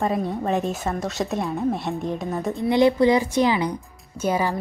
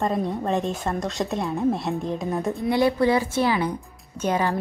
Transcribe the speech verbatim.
പറഞ്ഞ് വളരെ സന്തോഷത്തിലാണ് മെഹന്തി ഇടുന്നത്. ഇന്നലെ പുലർച്ചെയാണ് ജയറാമിന്